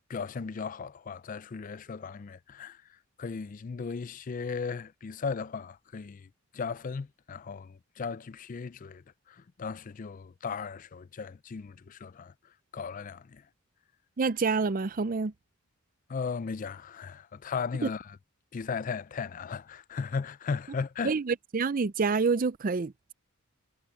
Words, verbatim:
表现比较好的话，在数学社团里面可以赢得一些比赛的话，可以加分，然后加 G P A 之类的。当时就大二的时候进进入这个社团，搞了两年。要加了吗？后面呃，没加，他那个比赛太太难了。我以为只要你加入就可以